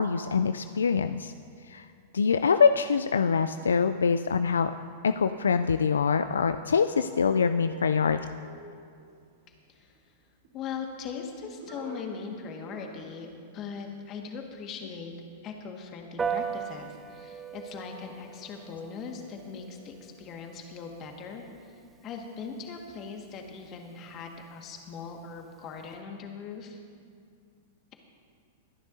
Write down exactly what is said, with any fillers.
values and experience. Do you ever choose a resto based on how eco-friendly they are, or taste is still your main priority? Well, taste is still my main priority, but I do appreciate eco friendly practices. It's like an extra bonus that makes the experience feel better. I've been to a place that even had a small herb garden on the roof,